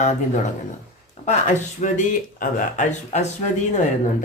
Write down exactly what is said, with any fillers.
ആദ്യം തുടങ്ങുന്നത്. അപ്പം അശ്വതി അശ്വതി എന്ന് വരുന്നുണ്ട്.